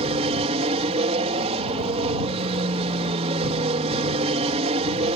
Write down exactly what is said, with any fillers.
(no speech)